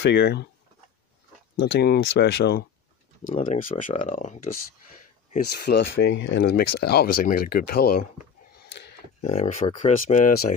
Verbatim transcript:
figure. Nothing special. Nothing special at all. Just he's fluffy and it makes obviously makes a good pillow. And for Christmas, I